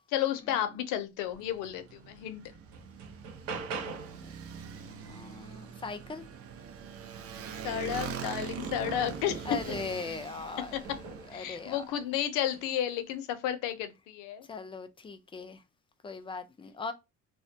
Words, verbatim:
चलो उस पे आप भी चलते हो, ये बोल देती हूँ मैं, हिंट। साइकिल। सड़क डार्लिंग, सड़क। अरे यार, अरे यार। वो खुद नहीं चलती है लेकिन सफर तय करती है। चलो ठीक है, कोई बात नहीं। और